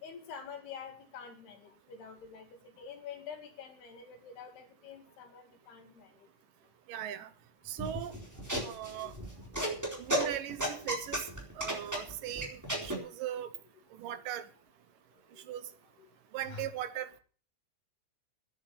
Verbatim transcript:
In summer we are we can't manage without electricity. In winter we can manage, but without electricity in summer we can't manage. Yeah, yeah. So, uh, New Delhi faces uh, same issues, uh, water issues. One day water